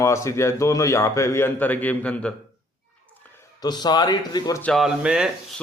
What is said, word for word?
नवासी दिया, दोनों यहाँ पे भी अंतर है गेम के अंदर। तो सारी ट्रिक और चाल में